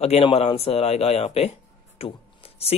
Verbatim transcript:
Again हमारा answer आएगा यहाँ पे टू।